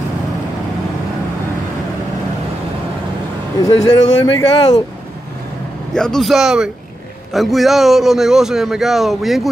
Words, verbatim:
Ese es el cerdo del mercado. Ya tú sabes. Ten cuidado los negocios en el mercado. Bien cuidado.